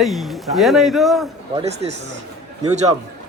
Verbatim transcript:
ಏನಾಯ್ತು? What is this new job?